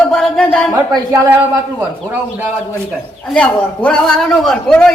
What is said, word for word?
પરત ને દાન માર પૈસા લેવા બાટલું વરખોરા ઉડાડવા જ વળી કર અલ્યા વરખોરા વાળાનો વરખોરો